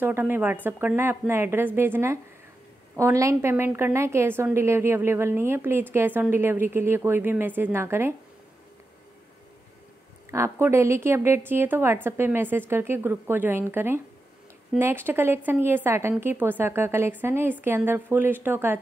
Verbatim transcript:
Screenshot हमें WhatsApp करना है, अपना एड्रेस भेजना है, ऑनलाइन पेमेंट करना है। कैश ऑन डिलीवरी अवेलेबल नहीं है, प्लीज़ कैश ऑन डिलीवरी के लिए कोई भी मैसेज ना करें। आपको डेली की अपडेट चाहिए तो व्हाट्सएप पे मैसेज करके ग्रुप को ज्वाइन करें। नेक्स्ट कलेक्शन ये साटन की पोशाक का कलेक्शन है। इसके अंदर फुल स्टॉक आ